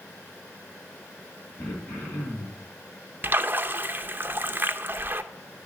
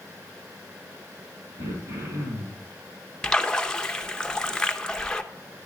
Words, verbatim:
(no speech)